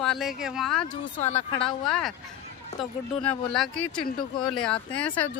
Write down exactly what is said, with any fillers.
वाले के वहाँ जूस वाला खड़ा हुआ है, तो गुड्डू ने बोला कि चिंटू को ले आते हैं, सर